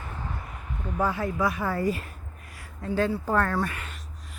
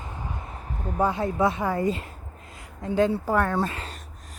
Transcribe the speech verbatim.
Puro bahay-bahay. And then farm.